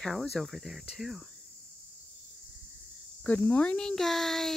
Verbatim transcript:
Cows over there too. Good morning, guys.